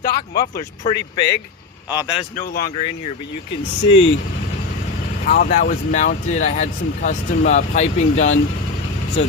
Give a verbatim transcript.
stock muffler is pretty big. Uh, that is no longer in here, but you can see how that was mounted. I had some custom uh, piping done. So